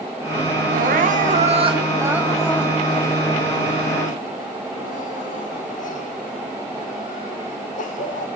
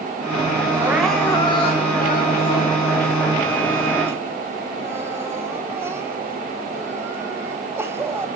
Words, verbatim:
(no speech)